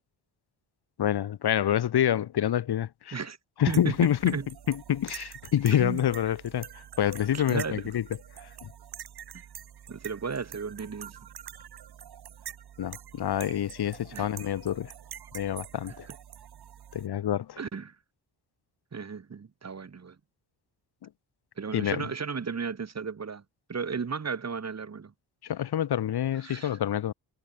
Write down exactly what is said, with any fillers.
Bueno, bueno, por eso te digo, tirando al final. Tirando para el final. Pues al principio me Claro, tranquilito. no se lo puede hacer a un nene eso. No, no, y sí, ese chabón es medio turbio. Medio bastante. Te queda corto. Está bueno, igual. Pero Y bueno, yo me, no, yo no me terminé la tercera temporada. Pero el manga tengo ganas de leérmelo. yo, yo me terminé, sí, yo lo terminé todo.